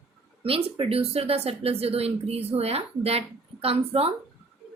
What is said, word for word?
मीनस producer दा surplus जो increase होया दैट कम फ्रॉम